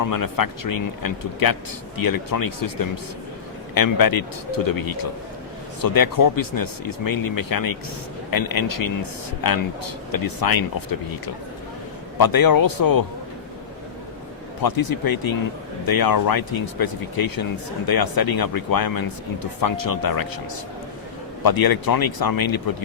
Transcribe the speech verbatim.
manufacturing and to get the electronic systems embedded to the vehicle. So their core business is mainly mechanics and engines and the design of the vehicle. But they are also participating, they are writing specifications, and they are setting up requirements into functional directions. But the electronics are mainly produced